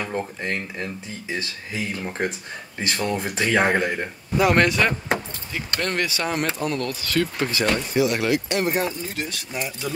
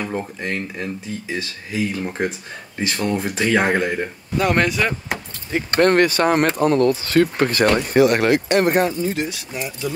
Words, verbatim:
vlog één en die is helemaal kut. Die is van ongeveer drie jaar geleden. Nou mensen, ik ben weer samen met Annelot. Super gezellig, heel erg leuk. En we gaan nu dus naar de